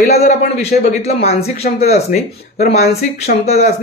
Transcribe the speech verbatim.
पहिला जर आपण विषय बघितला मानसिक क्षमता चाचणी, तर मानसिक क्षमता चाचणी